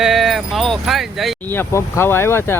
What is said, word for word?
માવો ખાઈને જાય. અહીંયા પંપ ખાવા આવ્યા હતા